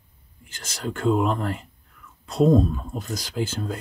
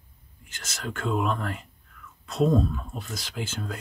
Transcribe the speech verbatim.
These are so cool, aren't they? Pawn of the Space Invaders.